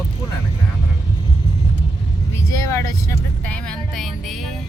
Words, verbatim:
విజయవాడ వచ్చినప్పుడు టైం ఎంత అయింది?